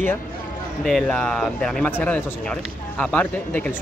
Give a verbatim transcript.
de la, de la misma tierra de estos señores. Aparte de que el